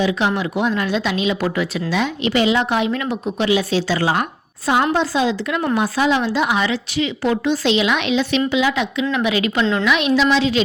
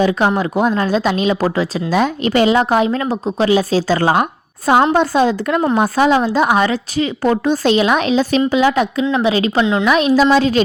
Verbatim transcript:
இருக்காமல் இருக்கும், அதனால தான் தண்ணியில் போட்டு வச்சுருந்தேன். இப்போ எல்லா காயுமே நம்ம குக்கரில் சேர்த்துடலாம். சாம்பார் சாதத்துக்கு நம்ம மசாலா வந்து அரைச்சி போட்டு செய்யலாம், இல்லை சிம்பிளாக டக்குன்னு நம்ம ரெடி பண்ணணுன்னா இந்த மாதிரி